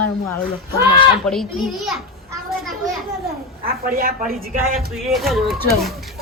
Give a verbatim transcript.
હું આળો લખતો મસા પડી હતી આ પડી આ પડી જગ્યાએ તું એ જો